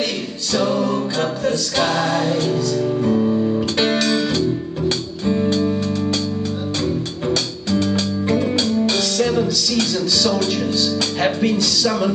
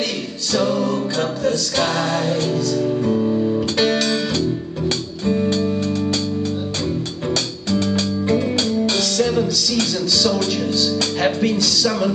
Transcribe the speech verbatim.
Soak up the skies. The seven seasoned soldiers have been summoned